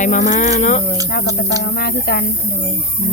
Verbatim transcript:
ไปมาๆเนาะเราก็ไปไปมาๆคือกันเลย